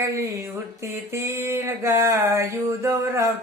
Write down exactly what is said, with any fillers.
ઉઠતી તીન ગાયું દોરાવ